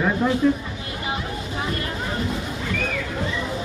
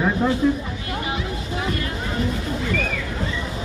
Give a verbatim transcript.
Can I touch it?